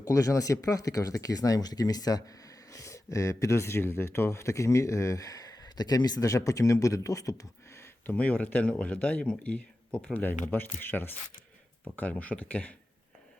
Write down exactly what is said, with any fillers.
Коли ж у нас є практика, вже такі, знаємо, що такі місця підозрілі, то таких, таке місце навіть потім не буде доступу, то ми його ретельно оглядаємо і поправляємо. От бачите, ще раз покажемо, що таке